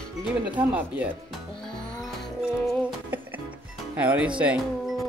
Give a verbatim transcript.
Give it a thumb up yet. Oh. Hi, what are you saying?